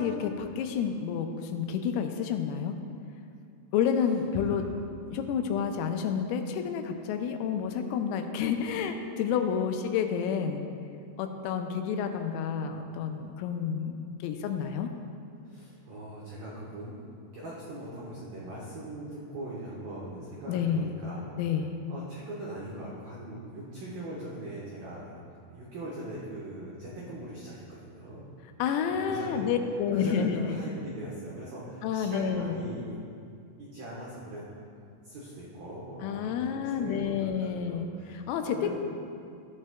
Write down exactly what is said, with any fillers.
이렇게 바뀌신 뭐 무슨 계기가 있으셨나요? 원래는 별로 쇼핑을 좋아하지 않으셨는데 최근에 갑자기 어 뭐 살 거 없나 이렇게 둘러보시게 된 어떤 계기라던가 어떤 그런 게 있었나요? 어 제가 그걸 깨닫지도 못하고 있었는데 말씀 듣고 이제 한번 생각을 해 네. 보니까 네. 어 최근은 아닌 것 같고 한 육칠 개월 전에 제가 육 개월 전에 그 재택근무를 시작했거든요. 아 네. 그래서 그 시간대로 하루일이 되었어요. 그래서 아 시간이 네. 많이 있지 않아서 그랬을 수도 있고 어 그렇게 아 생각이 듭니다. 네. 아 재택